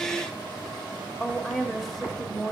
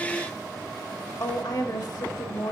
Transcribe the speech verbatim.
Oh, I am an afflicted mortal.